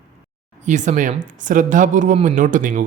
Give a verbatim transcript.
ഈ സമയം ശ്രദ്ധാപൂർവം മുന്നോട്ട് നീങ്ങുക.